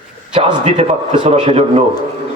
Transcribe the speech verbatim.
চাষ দিতে পারতেছ না, সেজন্য